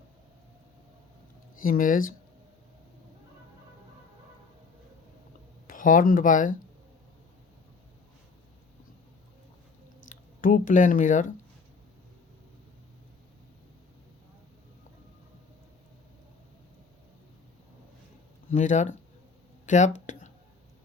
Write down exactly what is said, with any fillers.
image formed by two plane mirror mirror kept